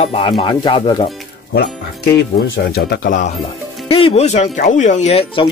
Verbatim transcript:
慢慢加就得噶。好啦，基本上就得噶啦。嗱，基本上九樣嘢就